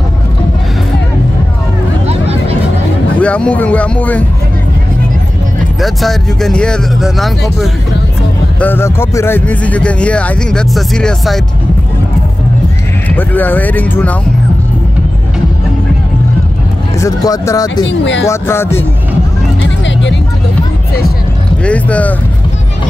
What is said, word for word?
We are moving, we are moving. That side you can hear the, the non-copy, the, the copyright music you can hear. I think that's the serious side. But we are heading to now. Is it Quadrati? Quadrati. I think we are getting to the food session. Here is the